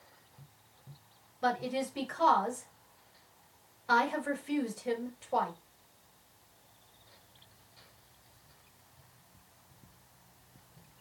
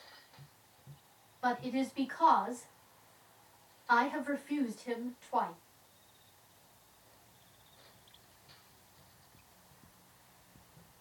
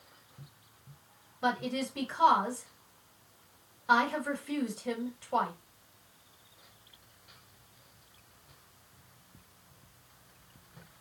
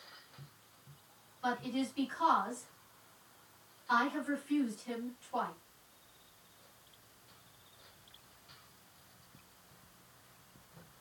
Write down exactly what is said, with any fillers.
But it is because I have refused him twice.